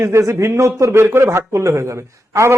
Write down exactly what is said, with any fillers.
দিয়েছি, ভিন্ন উত্তর বের করে ভাগ করলে হয়ে যাবে।